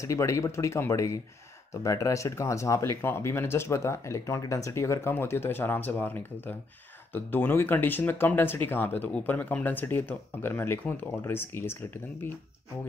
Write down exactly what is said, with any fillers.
Density बढ़ेगी but थोड़ी कम बढ़ेगी। तो बेटर एसिड कहाँ, जहाँ पे इलेक्ट्रॉन, अभी मैंने जस्ट बताया इलेक्ट्रॉन की डेंसिटी अगर कम होती है तो एच आराम से बाहर निकलता है। तो दोनों की कंडीशन में कम डेंसिटी कहाँ पे, तो ऊपर में कम डेंसिटी है, तो अगर मैं लिखूँ तो order is a is greater than B हो गया।